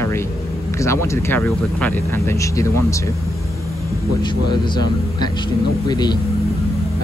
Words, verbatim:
carry, because I wanted to carry over the credit and then she didn't want to, which was um, actually not really